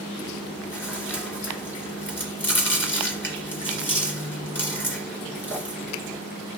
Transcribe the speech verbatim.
(no speech)